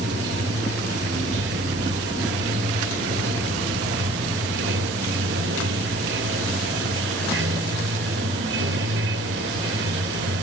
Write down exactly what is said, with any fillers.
(no speech)